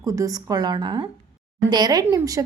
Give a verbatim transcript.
ಕುದಿಸ್ಕೊಳ್ಳೋಣ. ಒಂದೆರಡು ನಿಮಿಷ